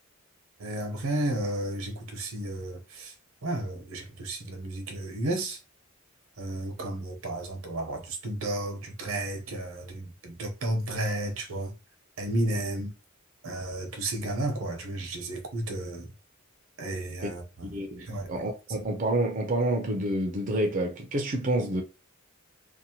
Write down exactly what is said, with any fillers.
Et après, euh, j'écoute aussi, euh, ouais, euh, j'écoute aussi de la musique euh, U S, euh, comme euh, par exemple, on va avoir du Snoop Dogg, du Drake, euh, du docteur Dre, tu vois, Eminem, euh, tous ces gars-là, quoi, tu vois, je les écoute, euh, et, Et, euh, et ouais. en, en- en parlant, en parlant un peu de, de Drake, là, qu'est-ce que tu penses de